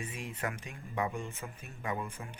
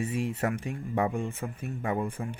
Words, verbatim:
easy something, bubble something, bubble something.